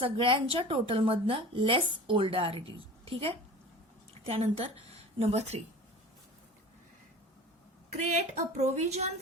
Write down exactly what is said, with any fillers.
सगळ्यांच्या टोटलमधनं लेस old R D. ठीक आहे. त्यानंतर number three, create a provision